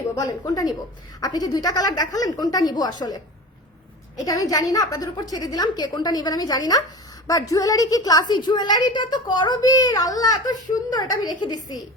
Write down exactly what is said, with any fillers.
বলেন কোনটা নিব? আপনি যে দুইটা কালার দেখালেন কোনটা নিব আসলে এটা আমি জানি না, আপনাদের উপর ছেড়ে দিলাম, কে কোনটা নেবেন আমি জানি না। বাট জুয়েলারি কি ক্লাসি, জুয়েলারিটা তো করবীর, আল্লাহ এত সুন্দর, এটা আমি রেখে দিচ্ছি।